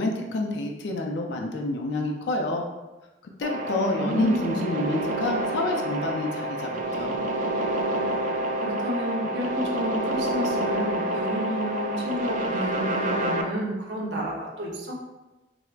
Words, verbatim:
로맨틱한 데이트 날로 만든 영향이 커요. 그때부터 연인 중심 이미지가 사회 전반에 자리 잡았죠. 그렇다면 일본처럼 크리스마스를 연인이나 친구와 보내는 의미가 있는 그런 나라가 또 있어?